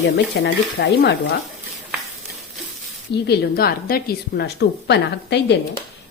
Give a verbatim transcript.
ಒಮ್ಮೆ ಚೆನ್ನಾಗಿ ಫ್ರೈ ಮಾಡುವ. ಈಗ ಇಲ್ಲೊಂದು ಅರ್ಧ ಟೀ ಸ್ಪೂನ್ ಅಷ್ಟು ಉಪ್ಪನ್ನು ಹಾಕ್ತಾ ಇದ್ದೇನೆ.